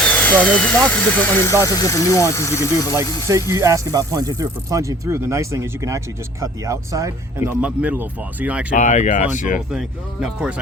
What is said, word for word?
So there's lots of different, I mean, lots of different nuances you can do, but like, say you ask about plunging through. For plunging through, the nice thing is you can actually just cut the outside, and the middle will fall. So you don't actually have to plunge the whole thing. Now, of course,